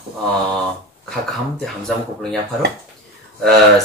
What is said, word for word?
khakam te hamzam ko pulung ya pharo